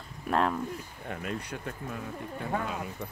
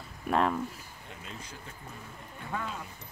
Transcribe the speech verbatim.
Nem. Elne üssetek már, itt nem állunk.